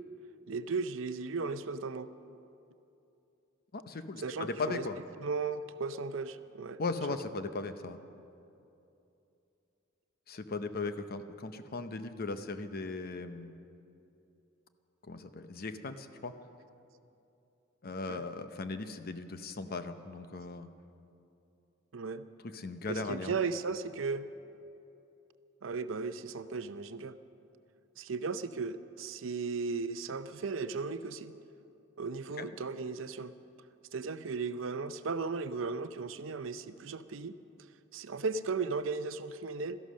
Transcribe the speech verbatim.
Les deux, je les ai lus en l'espace d'un mois. Ah, c'est cool, c'est pas Sachant des qu'ils font pavés, quoi. respectivement trois cents pages. Ouais, Ouais, ça va, c'est chaque. pas des pavés, ça va. C'est pas des pavés que quand quand tu prends des livres de la série des, mmh, comment ça s'appelle? The Expanse, je crois. Ouais. Heu, enfin les livres, c'est des livres de six cents pages, hein, donc heu, Ouais. le truc, c'est une Et ce galère qui à est lire. bien avec ça, c'est que ah oui, bah oui, six cents pages, j'imagine bien. Ce qui est bien, c'est que c'est c'est un peu fait à la John Wick aussi, au OK. niveau d'organisation. C'est-à-dire que les gouvernements c'est pas vraiment les gouvernements qui vont s'unir, mais c'est plusieurs pays. C'est en fait, c'est comme une organisation criminelle